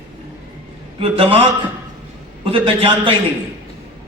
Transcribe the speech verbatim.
कि वो दिमाग उसे पहचानता ही नहीं है।